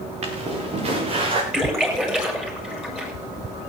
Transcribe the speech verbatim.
(no speech)